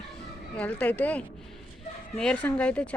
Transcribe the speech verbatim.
health అయితే నీరసంగా అయితే